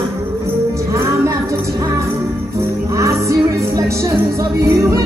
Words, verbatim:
Time after time, I see reflections of you.